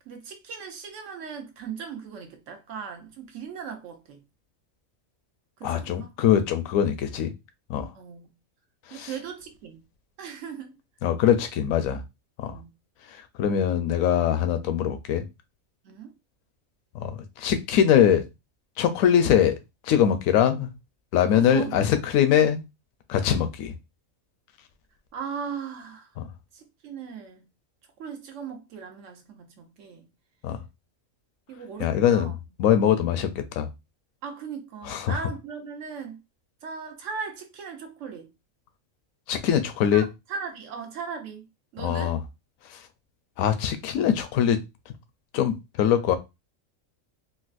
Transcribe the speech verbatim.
근데 치킨은 식으면은 단점은 그건 있겠다. 약간 좀 비린내 날 것 같아. 그렇지 아, 좀, 않나? 그, 좀 그건 있겠지. 어, 어. 근데 그래도 치킨. 어, 그래, 치킨, 맞아. 어, 음. 그러면 내가 하나 또 물어볼게. 응? 어, 치킨을 초콜릿에 찍어 먹기랑 라면을 어. 아이스크림에 같이 먹기. 아, 어, 치킨을 초콜릿 찍어 먹기, 라면 아이스크림 같이 먹기. 어. 이거 야, 이거는 어렵다. 뭘 먹어도 맛이 없겠다. 아, 그니까. 난 그러면은, 차, 차라리 치킨은 초콜릿. 치킨에 차, 초콜릿? 차라리, 어, 차라리. 너는? 어, 아, 치킨에 초콜릿 좀 별로일 것